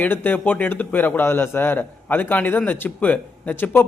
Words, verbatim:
எடுத்து போட்டு எடுத்துகிட்டு போயிடக்கூடாதுல்ல சார், அதுக்காண்டி தான் இந்த சிப்பு இந்த சிப்பை